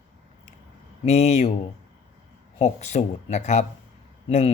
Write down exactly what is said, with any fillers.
มีอยู่หกสูตรนะครับหนึ่ง